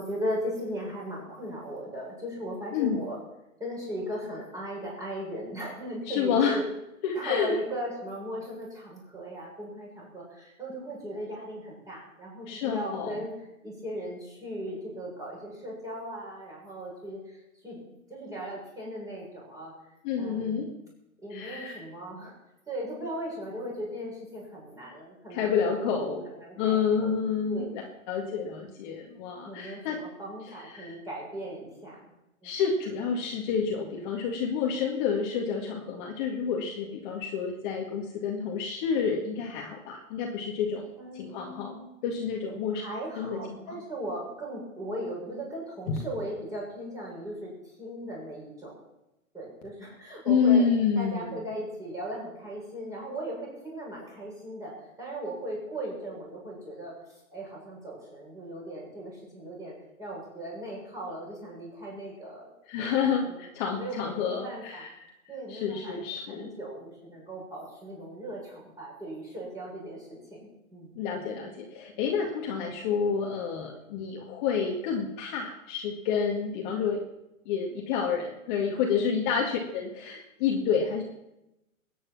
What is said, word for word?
我觉得这些年还蛮困扰我的，就是我发现我真的是一个很 I 的 I 人，是吗？到了一个什么陌生的场合呀，公开场合，然后就会觉得压力很大，然后需要跟一些人去这个搞一些社交啊，然后去去就是聊聊天的那种啊，嗯嗯，也没有什么，对，就不知道为什么就会觉得这件事情很难，很开不了口。很难开口，嗯，对，了解了解，哇，有没有什那么方法可以改变一下？嗯。是主要是这种，比方说是陌生的社交场合吗？就是如果是比方说在公司跟同事，应该还好吧？应该不是这种情况哈，嗯，都是那种陌还生的情好，但况。是我更我也我觉得跟同事我也比较偏向于就是听的那一种，对，就是我会大家会嗯，在一起聊得很开心，然后我也会听得蛮开心的。当然我会过一阵我就会觉得，哎，好像走神，就有点这个事情有点让我觉得内耗了，我就想离开那个那个场合，没场有没有场合，办法，对，没有是办法很是是。久就是能够保持那种热诚吧，对于社交这件事情，嗯。了解了解。诶，那通常来说，呃，你会更怕是跟比方说也一票人，或者或者是一大群人应对，还是